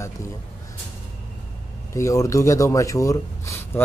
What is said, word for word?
आती हैं। ठीक है, उर्दू के दो मशहूर